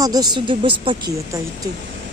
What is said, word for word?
Треба сюди без пакета йти.